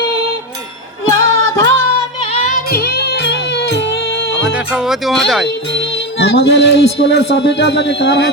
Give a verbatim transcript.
আমাদের সভাপতি মহোদয়, আমাদের এই স্কুলের চাবিটা জানি কার